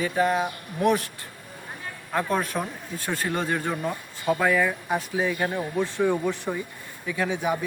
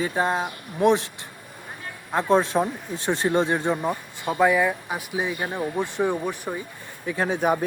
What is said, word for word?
যেটা মোস্ট আকর্ষণ এই শশীলজের জন্য। সবাই আসলে এখানে অবশ্যই অবশ্যই এখানে যাবে।